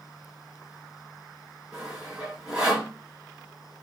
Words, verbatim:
(no speech)